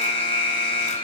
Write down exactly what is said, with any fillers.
(no speech)